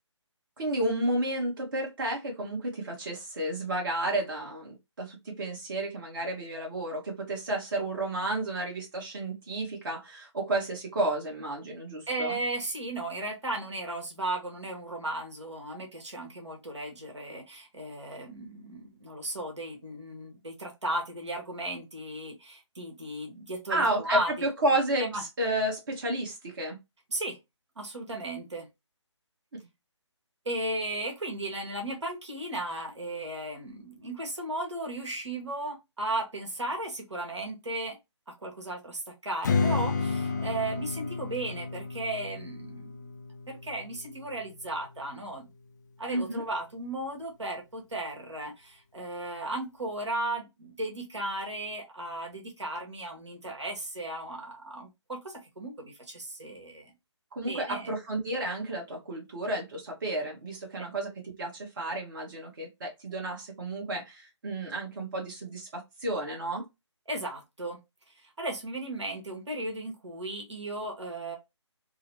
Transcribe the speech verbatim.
Quindi un momento per te che comunque ti facesse svagare da da tutti i pensieri che magari avevi a lavoro, che potesse essere un romanzo, una rivista scientifica o qualsiasi cosa immagino, giusto? Ehm, sì, no, in realtà non era o svago, non era un romanzo. A me piace anche molto leggere, ehm, non lo so, dei mhmm, dei trattati, degli argomenti di di di Ah okay, attualità, proprio di cose tema ps ehm, specialistiche. sì, assolutamente. Mh. Ehm, e quindi la nella mia panchina, ehm, in questo modo riuscivo a pensare sicuramente a qualcos'altro, a staccare, però, ehm, mi sentivo bene perché mhmm, perché mi sentivo realizzata, no, avevo Mh-mh. trovato un modo per poter, ehm, ancora dedicare a dedicarmi a un interesse, a u a un qualcosa che comunque mi facesse Comunque bene. approfondire anche la tua cultura e il tuo sapere, visto che è una cosa che ti piace fare, immagino che, dai, ti donasse comunque, mhmm, anche un po' di soddisfazione, no? Esatto. Adesso mi viene in mente un periodo in cui io, uhm